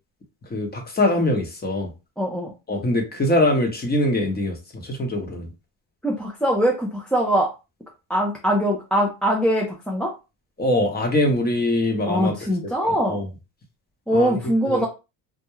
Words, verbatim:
그 박사가 한 명 있어. 어, 어. 어, 근데 그 사람을 죽이는 게 엔딩이었어, 최종적으로는. 그 박사, 왜 그 박사가 악, 악역, 악, 악의 박사인가? 어, 악의 무리 막 아, 아마 진짜? 그랬을 거야. 어. 아, 어, 그, 궁금하다.